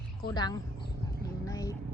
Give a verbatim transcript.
โกดังอยู่ใน